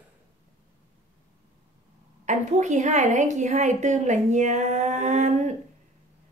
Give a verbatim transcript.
อันผู้ขี้ให้แล้วให้ขี้ให้ตื่มละยาน